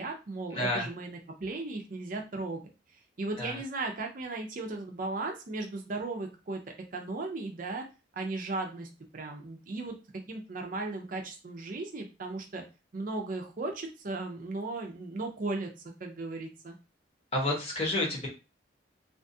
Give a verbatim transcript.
мол, это же Да. мои накопления, их нельзя трогать. И вот я не Да. знаю, как мне найти вот этот баланс между здоровой какой-то экономией, да, а не жадностью прям, и вот каким-то нормальным качеством жизни, потому что многое хочется, но но колется, как говорится. А вот скажи, у тебя